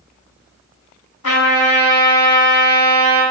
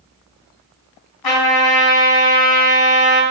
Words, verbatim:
(no speech)